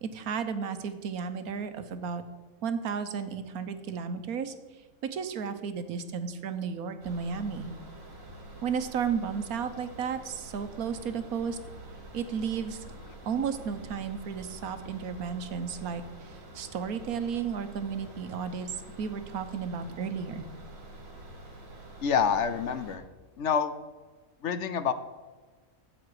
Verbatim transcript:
It had a massive diameter of about one thousand eight hundred kilometers, which is roughly the distance from New York to Miami. When a storm bumps out like that, so close to the coast, it leaves almost no time for the soft interventions like storytelling or community audits we were talking about earlier. Yeah, I remember. No, reading about